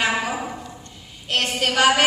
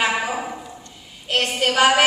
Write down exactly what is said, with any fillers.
Este va a haber